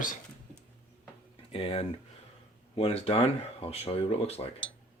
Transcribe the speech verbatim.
And when it's done, I'll show you what it looks like.